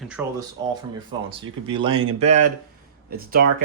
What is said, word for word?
control this all from your phone. So you could be laying in bed, it's dark